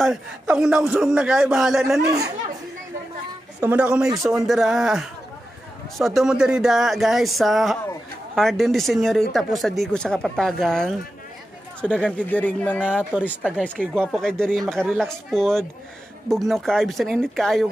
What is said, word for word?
Ako na usulong na kaya, bahala na ni. So muna ako may igsoon dira. So ito mo dira guys sa Hardin de Señorita po sa Digo sa Kapatagan. So dagan kay diring mga turista guys kay gwapo kay diri, maka-relax food. Bugnaw ka, ibisan init kaayo